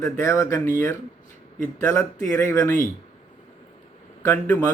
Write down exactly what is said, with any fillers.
இந்த தேவகன்னியர் இத்தலத்து இறைவனை கண்டு